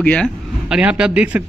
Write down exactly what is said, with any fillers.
गया है। और यहाँ पे आप देख सकते